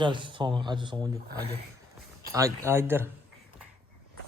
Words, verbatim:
ਚੱਲ ਸੌਂ ਅੱਜ ਸੌਂ ਜਾ ਅੱਜ ਆ ਇੱਧਰ